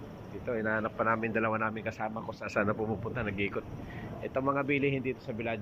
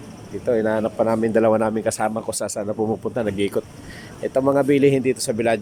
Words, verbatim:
Dito, hinahanap pa namin dalawa namin kasama ko sa saan na pumupunta, nag-iikot. Ito mga bilihin dito sa Villaggio.